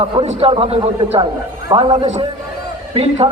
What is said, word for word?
পরিষ্কারভাবে বলতে চাই, বাংলাদেশে